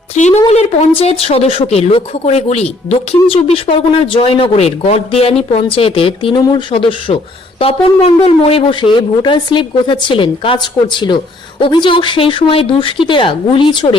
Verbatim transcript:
তৃণমূলের পঞ্চায়েত সদস্যকে লক্ষ্য করে গুলি। দক্ষিণ চব্বিশ পরগনার জয়নগরের গড়দেয়ানি পঞ্চায়েতের তৃণমূল সদস্য তপন মণ্ডল মোড়ে বসে ভোটার স্লিপ গোছাচ্ছিলেন, কাজ করছিল। অভিযোগ, সেই সময় দুষ্কৃতীরা গুলি ছোড়ে